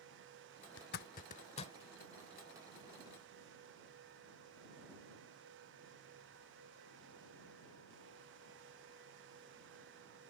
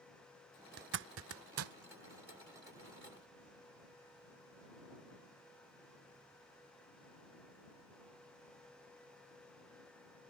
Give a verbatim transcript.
(no speech)